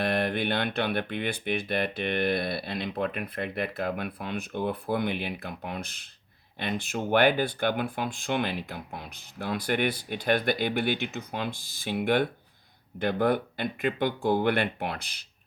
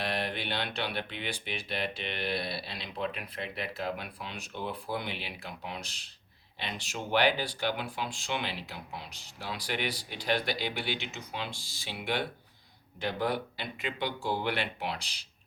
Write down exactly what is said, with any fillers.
Uh, we learned on the previous page that uh, an important fact that carbon forms over four million compounds. And so why does carbon form so many compounds? The answer is it has the ability to form single, double and triple covalent bonds.